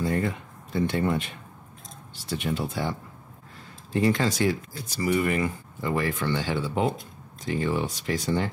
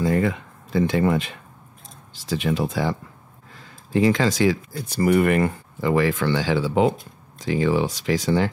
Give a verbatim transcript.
There you go. Didn't take much. Just a gentle tap. You can kind of see it, it's moving away from the head of the bolt, so you can get a little space in there.